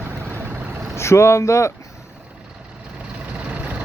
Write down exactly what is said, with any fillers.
Şu anda